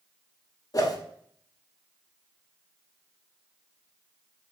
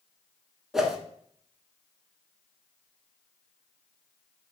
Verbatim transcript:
(no speech)